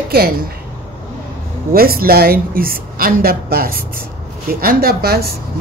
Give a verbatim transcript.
Second, waistline is under bust. The under bust